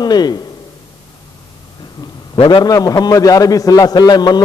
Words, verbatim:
Wagarna Muhammad Arabi sallallahu alaihi wasallam